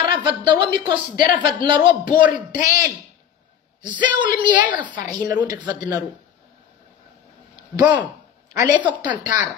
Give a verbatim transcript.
Ravadinareo miconsidera vadinareo bordel. Zay olo miela farahinareo ndraiky vadinareo. Bon, alefako tantara.